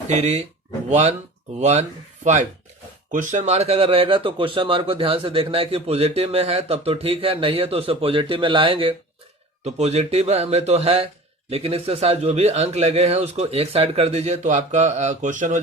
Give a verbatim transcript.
Three one one five. Question mark अगर रहेगा तो क्वेश्चन मार्क को ध्यान से देखना है कि पॉजिटिव में है तब तो ठीक है, नहीं है तो उसे पॉजिटिव में लाएंगे। तो पॉजिटिव में तो है, लेकिन इसके साथ जो भी अंक लगे हैं उसको एक साइड कर दीजिए तो आपका क्वेश्चन हो